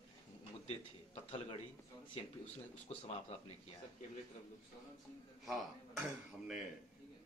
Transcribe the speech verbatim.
मुद्दे थे, पत्थलगढ़ी, सीएनपी, उसने उसको समाप्त आपने किया है। हाँ, हमने